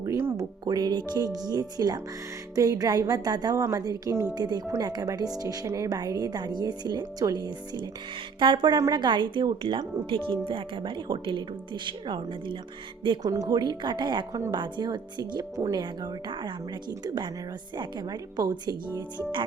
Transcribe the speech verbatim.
অগ্রিম বুক করে রেখে গিয়েছিলাম। তো এই ড্রাইভার দাদাও আমাদেরকে নিতে দেখুন একেবারে স্টেশনের বাইরে দাঁড়িয়েছিলেন, চলে এসেছিলেন। তারপর আমরা গাড়িতে উঠলাম, উঠে কিন্তু একেবারে হোটেলের উদ্দেশ্যে রওনা দিলাম। দেখুন ঘড়ির কাঁটায় এখন বাজে হচ্ছে গিয়ে পৌনে এগারোটা, আর আমরা কিন্তু বেনারসে একেবারে পৌঁছে গিয়েছি।